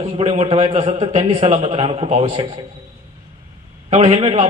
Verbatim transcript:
पुढे मोठं व्हायचं असेल तर त्यांनी सलामत राहणं खूप आवश्यक आहे. त्यामुळे हेल्मेट